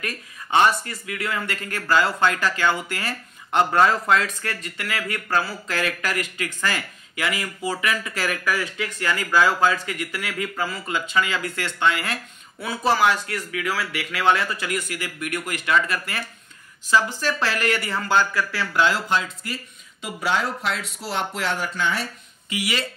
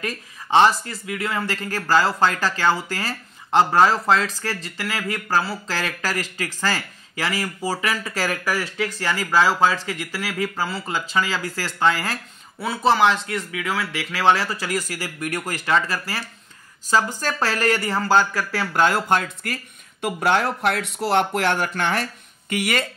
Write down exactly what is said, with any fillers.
आज की इस वीडियो में हम देखेंगे ब्रायोफाइटा क्या होते हैं। अब ब्रायोफाइट्स के जितने भी प्रमुख कैरेक्टरिस्टिक्स हैं यानी इंपॉर्टेंट कैरेक्टरिस्टिक्स यानी ब्रायोफाइट्स के जितने भी प्रमुख लक्षण या विशेषताएं हैं उनको हम आज की इस वीडियो में देखने वाले हैं। तो चलिए सीधे वीडियो को स्टार्ट करते हैं। सबसे पहले यदि हम बात करते हैं ब्रायोफाइट्स की, तो ब्रायोफाइट्स को आपको याद रखना है कि ये